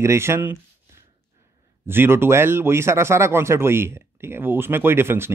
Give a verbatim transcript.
Integration zero to L, वही सारा सारा कॉन्सेप्ट वही है, ठीक है, वो उसमें कोई डिफरेंस नहीं।